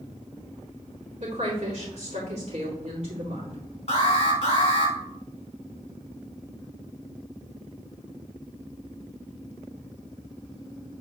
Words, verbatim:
The crayfish stuck his tail into the mud.